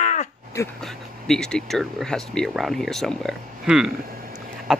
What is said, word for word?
The extinct turtle has to be around here somewhere. Hmm. I